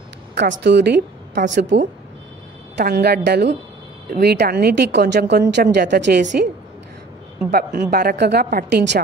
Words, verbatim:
కస్తూరి, పసుపు, తంగడ్డలు వీటన్నిటి కొంచెం కొంచెం జత చేసి బ బరకగా పట్టించాలి.